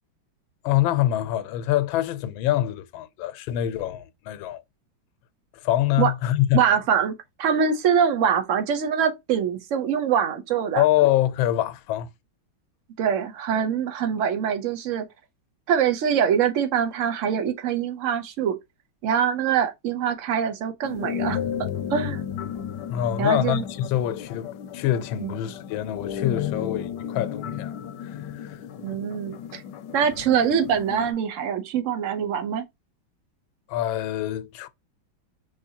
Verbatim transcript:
哦，那还蛮好的。它它是怎么样子的房子啊？是那种那种房呢？瓦瓦房，他们是那种瓦房，就是那个顶是用瓦做的，哦，OK，瓦房。对，很很唯美，就是特别是有一个地方，它还有一棵樱花树，然后那个樱花开的时候更美了，哦，然后就那那其实我去的去的挺不是时间的，我去的时候已经快冬天了。嗯，那除了日本呢，你还有去过哪里玩吗？呃，